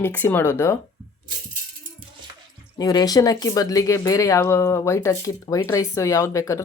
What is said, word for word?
Mixie ಮಾಡೋದು. ನೀವು ration ಅಕ್ಕಿ ಬದಲಿಗೆ ಬೇರೆ ಯಾವ ವೈಟ್ ಅಕ್ಕಿ ವೈಟ್ ರೈಸ್ ಯಾವ್ದು ಬೇಕಾದ್ರೂ